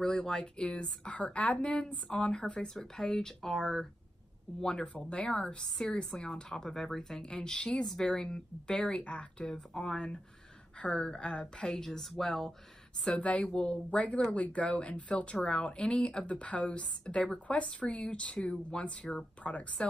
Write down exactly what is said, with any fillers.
really like is her admins on her Facebook page are wonderful. They are seriously on top of everything, and she's very, very active on her uh, page as well. So they will regularly go and filter out any of the posts they request for you to, once your product sells,